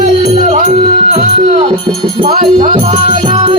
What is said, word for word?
माझ्या